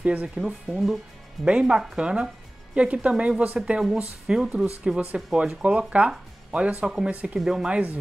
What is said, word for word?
fez aqui no fundo, bem bacana. E aqui também você tem alguns filtros que você pode colocar. Olha só como esse aqui deu mais